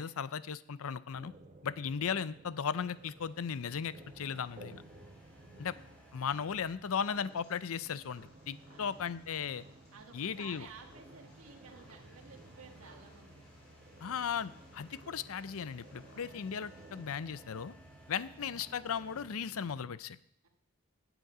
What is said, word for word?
ఏదో సరదా చేసుకుంటారు అనుకున్నాను. బట్ ఇండియాలో ఎంత దారుణంగా క్లిక్ అవుద్దని నేను నిజంగా ఎక్స్‌పెక్ట్ చేయలేదు అన్నదైనా. అంటే మనోళ్ళు ఎంత దారుణంగా దాన్ని పాపులారిటీ చేసేసారు చూడండి. టిక్‌టాక్ అంటే ఏటి అదొకసారి ఆపేసరికి ఇంకసలు పెట్టడం మర్చిపోయారు చాలా మంది. ఆ! అది కూడా స్ట్రాటజీయేనండి. ఇప్పుడు ఎప్పుడైతే ఇండియాలో టిక్‌టాక్ బ్యాన్ చేసారో, వెంటనే ఇన్‌స్టాగ్రామ్ వోడు రీల్స్ అని మొదలుపెట్టేసాడు.